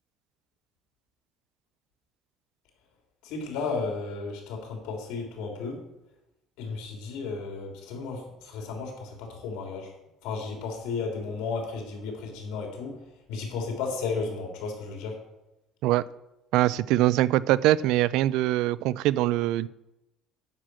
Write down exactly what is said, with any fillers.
Tu sais que là, euh, j'étais en train de penser et tout un peu, et je me suis dit, euh, parce que t'as vu, moi, récemment, je pensais pas trop au mariage. Enfin, j'y ai pensé à des moments, après je dis oui, après je dis non et tout, mais j'y pensais pas sérieusement, tu vois ce que je veux dire? Ouais. Enfin, c'était dans un coin de ta tête, mais rien de concret dans le.